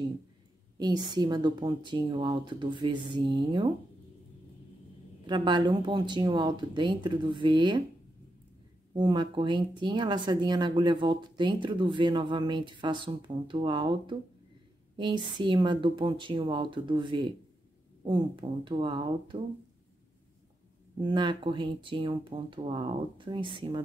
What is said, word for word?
em cima do pontinho alto do Vzinho. Trabalho um pontinho alto dentro do V, uma correntinha, laçadinha na agulha, volto dentro do V novamente, faço um ponto alto. Em cima do pontinho alto do V, um ponto alto. Na correntinha, um ponto alto, em cima